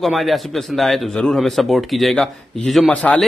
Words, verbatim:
हमारी रेसिपी पसंद आए तो जरूर हमें सपोर्ट कीजिएगा। ये जो मसाले